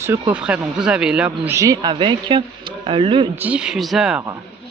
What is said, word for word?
Ce coffret, donc vous avez la bougie avec euh, le diffuseur.